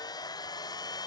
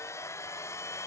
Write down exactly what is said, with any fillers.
(no speech)